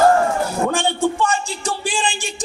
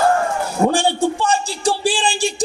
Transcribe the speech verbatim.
உனது துப்பாக்கிக்கும் பீரங்கிக்கும்